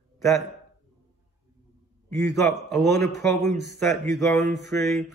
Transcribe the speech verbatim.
that you got a lot of problems that you're going through,